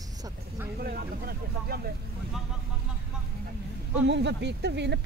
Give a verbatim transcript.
Um um verbiegt de